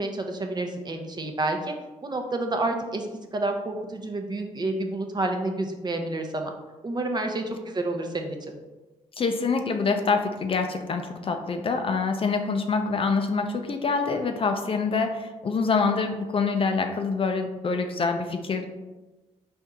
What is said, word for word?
çalışabilirsin endişeyi belki. Bu noktada da artık eskisi kadar korkutucu ve büyük, eee, bir bulut hâlinde gözükmeyebilir sana. Umarım her şey çok güzel olur senin için. Kesinlikle bu defter fikri gerçekten çok tatlıydı. Aaa, seninle konuşmak ve anlaşılmak çok iyi geldi ve tavsiyeni de uzun zamandır bu konuyla alakalı böyle böyle güzel bir fikir